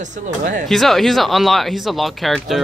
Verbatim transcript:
A silhouette. He's a he's an unlock he's a lock character.